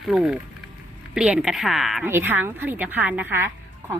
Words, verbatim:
ปลูกเปลี่ยนกระถางในทั้งผลิตภัณฑ์นะคะของ